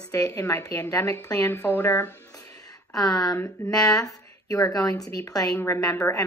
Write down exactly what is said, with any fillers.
it in my pandemic plan folder. Um, math, you are going to be playing Remember